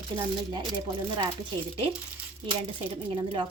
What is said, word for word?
ഇതിനൊന്നുമില്ല. ഇതേപോലെ ഒന്ന് റാപ്പ് ചെയ്തിട്ട് ഈ രണ്ട് സൈഡും ഇങ്ങനെ ഒന്ന് ലോക്ക്